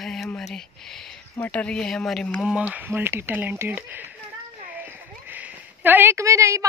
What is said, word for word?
है हमारे मटर, ये है हमारे मम्मा मल्टी टैलेंटेड। एक में नहीं